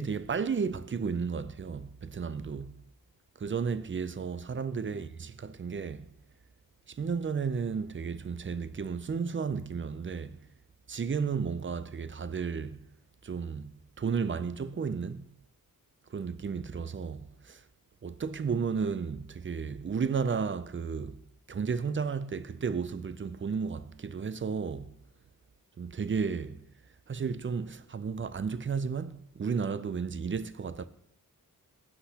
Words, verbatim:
되게 빨리 바뀌고 있는 것 같아요. 베트남도. 그 전에 비해서 사람들의 인식 같은 게 십 년 전에는 되게 좀 제 느낌은 순수한 느낌이었는데 지금은 뭔가 되게 다들 좀 돈을 많이 쫓고 있는 그런 느낌이 들어서 어떻게 보면은 되게 우리나라 그 경제 성장할 때 그때 모습을 좀 보는 것 같기도 해서 좀 되게 사실 좀 아 뭔가 안 좋긴 하지만 우리나라도 왠지 이랬을 것 같다